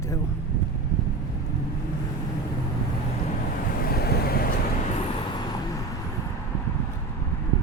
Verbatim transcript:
still.